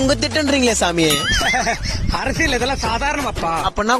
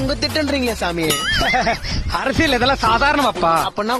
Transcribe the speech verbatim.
உங்க திட்டன்றீங்களே சாமி. அரசியல் இதெல்லாம் சாதாரணமாப்பா. அப்பனா